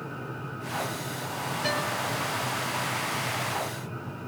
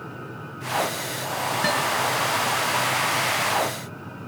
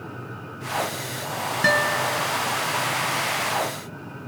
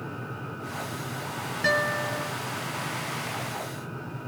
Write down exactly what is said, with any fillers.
(no speech)